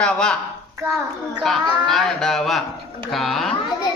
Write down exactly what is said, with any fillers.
Kawa. Ka. Ka. Kadawa. Ka.